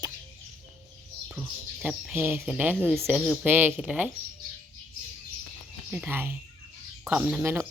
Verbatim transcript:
จับแพร่ขึ้นแล้วคือเสือคือแพร่ขึ้นแล้วไม่ถ่ายขำนะแม่ลูก